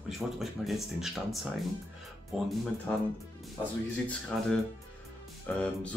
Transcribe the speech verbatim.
Und ich wollte euch mal jetzt den Stand zeigen. Und momentan, also hier sieht es gerade ähm, so